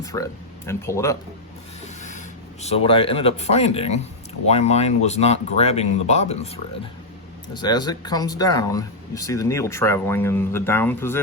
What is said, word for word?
thread and pull it up. So what I ended up finding, why mine was not grabbing the bobbin thread, is as it comes down, you see the needle traveling in the down position.